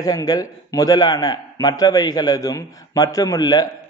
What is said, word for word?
முதலான மற்றவைகளதும் மற்றுமுள்ள